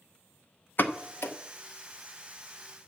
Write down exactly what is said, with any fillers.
(no speech)